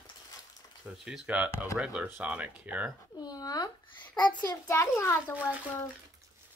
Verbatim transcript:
So she's got a regular Sonic here. Yeah. Let's see if Daddy has a regular